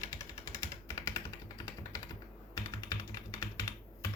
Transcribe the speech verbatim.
(no speech)